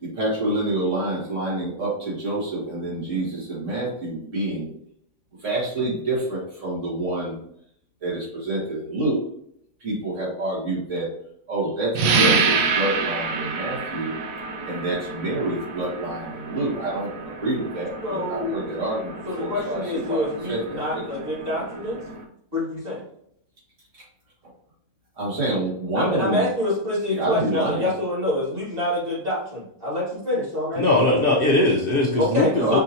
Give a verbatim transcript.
the patrilineal lines lining up to Joseph and then Jesus and Matthew being vastly different from the one that is presented in Luke. People have argued that, oh, that's Joseph's bloodline in Matthew, and that's Mary's bloodline in Luke. I don't agree with that, but so, I've heard that argument. So the question is, was Jesus not a good doctrine? What did you say? I'm saying one. I'm, I'm asking you a specific question. Yes or no? Is Luke not a good doctrine? I'll let you finish. All right? No, no, no. It is. It is. Okay. Luke is